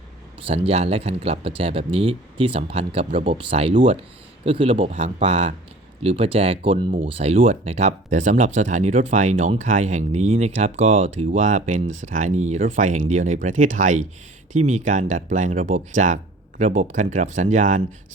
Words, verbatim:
สัญญาณและคันกลับประแจแบบนี้ที่สัมพันธ์กับระบบสายลวดก็คือระบบหางปลาหรือประแจกลหมู่สายลวดนะครับแต่สำหรับสถานีรถไฟหนองคายแห่งนี้นะครับก็ถือว่าเป็นสถานีรถไฟแห่งเดียวในประเทศไทยที่มีการดัดแปลงระบบจากระบบคันกลับสัญญาณ